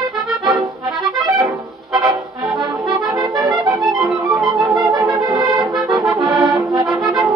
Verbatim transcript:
(no speech)